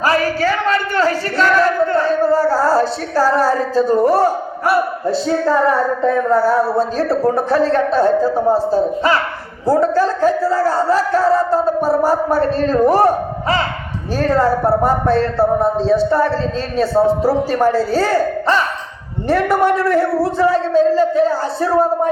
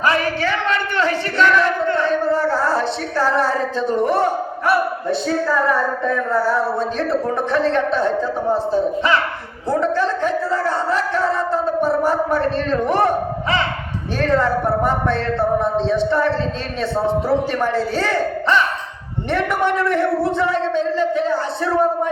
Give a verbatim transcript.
ಈಗೇನ್ ಮಾಡಿದ್ವಿ ಹಸಿ ಖಾರ ಟೈಮ್ದಾಗ ಹಸಿ ಖಾರ ಹರಿತಿದ್ಳು ಹಸಿ ಖಾರ ಹರಿ ಟೈಮ್ದಾಗ ಒಂದ್ ಇಟ್ಟು ಗುಂಡಕಲಿಗಟ್ಟ ಹಚ್ಚತ ಮಾಸ್ತಾರ ಗುಂಡಕಲ್ ಹಚ್ಚಿದಾಗ ಅದ ಖಾರ ತಂದು ಪರಮಾತ್ಮಗೆ ನೀಡಿರು ನೀಡಿದಾಗ ಪರಮಾತ್ಮ ಹೇಳ್ತಾರೋ ನಂದು ಎಷ್ಟಾಗ್ಲಿ ನೀರ್ ನೀ ಸಂತೃಪ್ತಿ ಮಾಡಿದಿ ನಿನ್ನ ಮನೆಯು ಉಜ್ಜಲಾಗಿ ಬೆರಿಲತ್ತೇಳಿ ಆಶೀರ್ವಾದ ಮಾಡಿ